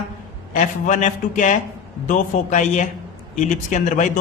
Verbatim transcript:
F one F two क्या है, दो फोकाई है इलिप्स के अंदर भाई,